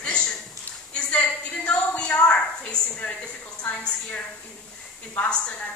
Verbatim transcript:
tradition is that even though we are facing very difficult times here in, in Boston,